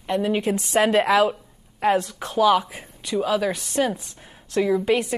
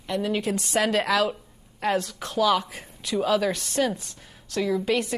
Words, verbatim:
and then you can send it out as clock to other synths. So you're basically